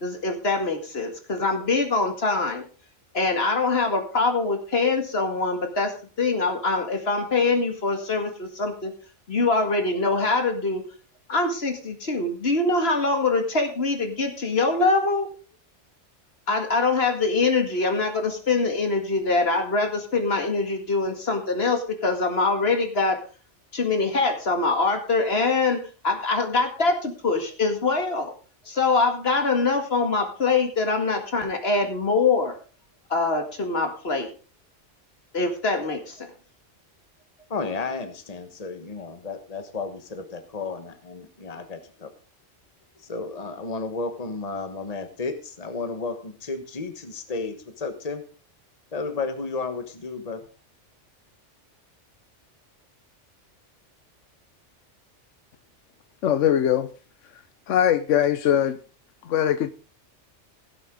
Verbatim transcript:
if that makes sense, because I'm big on time. And I don't have a problem with paying someone, but that's the thing. I, I, if I'm paying you for a service with something you already know how to do, I'm sixty-two. Do you know how long it would take me to get to your level? I, I don't have the energy. I'm not going to spend the energy that. I'd rather spend my energy doing something else because I'm already got too many hats. I'm an author, and I, I got that to push as well. So I've got enough on my plate that I'm not trying to add more uh, to my plate, if that makes sense. Oh yeah, I understand. So you know that that's why we set up that call, and and you know I got you covered. So uh, I want to welcome uh, my man Fitz. I want to welcome Tim G to the stage. What's up, Tim? Tell everybody who you are and what you do, brother. Oh, there we go. Hi guys. Uh, glad I could